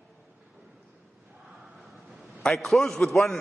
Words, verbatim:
I close with one